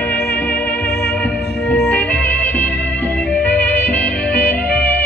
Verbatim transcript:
(no speech)